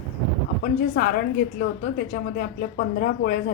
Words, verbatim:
आपण जे सारण घेतलं होतं त्याच्यामध्ये आपल्या पंधरा पोळ्या झाल्या.